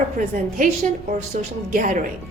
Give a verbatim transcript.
representation or social gathering.